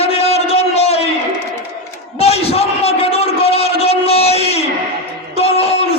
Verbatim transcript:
দেওয়ার জন্যই, বৈষম্যকে দূর করার জন্যই তরুণ